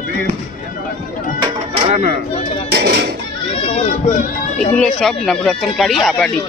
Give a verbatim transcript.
এগুলো সব নবরত্ন কারি আবাডি।